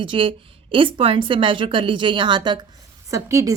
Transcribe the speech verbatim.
लीजिए, इस पॉइंट से मेजर कर लीजिए यहाँ तक सबकी